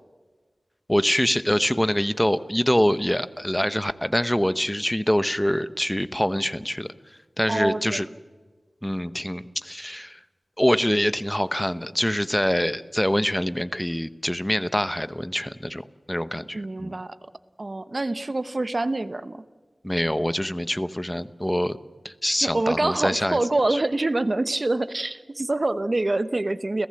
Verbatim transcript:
我去现呃去过那个伊豆，伊豆也来着海，但是我其实去伊豆是去泡温泉去的，但是哦，对，就是嗯挺，我觉得也挺好看的，就是在在温泉里面可以就是面着大海的温泉那种那种感觉，明白嗯，了。哦，那你去过富士山那边儿吗？没有，我就是没去过富士山，我想我们打算刚好再下一错过了次去。日本能去的所有的那个那个景点。